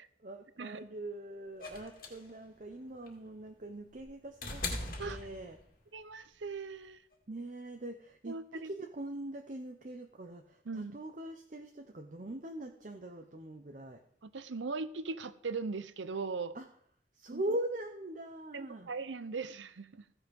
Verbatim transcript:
わかる。あとなんか今はもうなんか抜け毛がすごくて、すみません。ねえ、で、一わかりま匹でこんだけ抜けるから、す。う多ん。頭飼いしてる人とかどんなになっちゃうんだろうと思うぐらい。私もう一匹飼ってるんですけど、あ、そうなんでもだ。大変です。